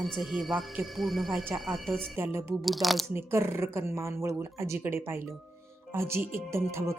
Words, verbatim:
त्यांचं हे वाक्य पूर्ण व्हायच्या आतच त्या लबुबू डॉल्सने कर्रकन मान वळवून आजीकडे पाहिलं. आजी एकदम थबक